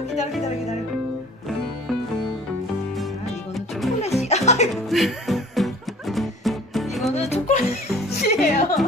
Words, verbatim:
기다려 기다려 기다려. 아 이거는 초콜릿이. 이거는 초콜릿이에요.